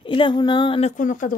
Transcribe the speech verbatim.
إلى هنا نكون قد